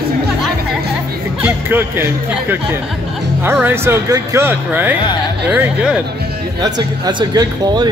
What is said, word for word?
Keep cooking, keep cooking. All right, so good cook, right? Very good. That's a that's a good quality.